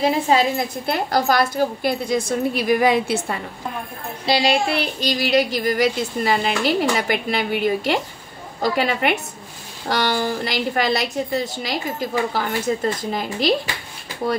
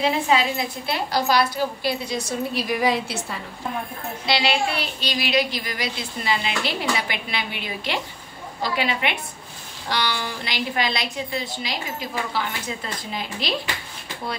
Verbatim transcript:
ఏదైనా శారీ నచ్చితే ఫాస్ట్గా బుక్ అయితే చేస్తుంటే గివ్ అవే అయితే తీస్తాను. నేనైతే ఈ వీడియో గివ్ అవే తీస్తున్నానండి నిన్న పెట్టిన వీడియోకి. ఓకేనా ఫ్రెండ్స్, నైంటీ ఫైవ్ లైక్స్ అయితే వచ్చినాయి, ఫిఫ్టీ ఫోర్ కామెంట్స్ అయితే వచ్చినాయండి.